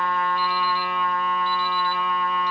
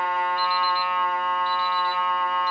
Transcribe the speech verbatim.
(no speech)